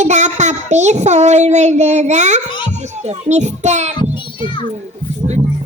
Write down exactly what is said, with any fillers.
The puppy solved the mystery.